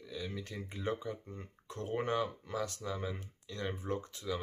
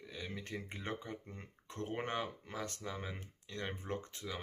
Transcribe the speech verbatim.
äh, mit den gelockerten Corona-Maßnahmen in einem Vlog zusammen.